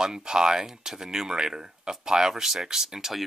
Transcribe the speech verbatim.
one pi to the numerator of pi over six until you